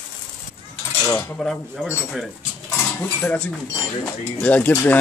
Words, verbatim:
waaw. Ya, get behind.